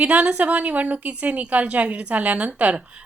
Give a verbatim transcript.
विधानसभा निवडणुकीचे निकाल जाहीर झाल्यानंतर